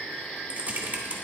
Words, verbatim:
(no speech)